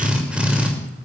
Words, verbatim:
(no speech)